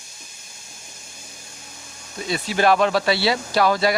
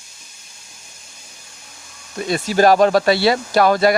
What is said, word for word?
तो एसी बराबर बताइए क्या हो जाएगा।